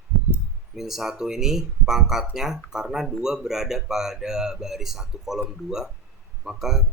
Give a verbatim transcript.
Min satu ini pangkatnya karena dua berada pada baris satu kolom dua, maka